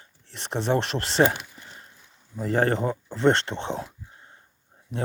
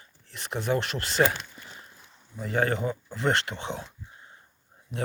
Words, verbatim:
і сказав, що все. Но я його виштовхав.